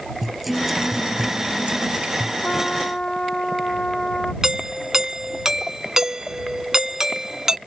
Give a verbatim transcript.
(no speech)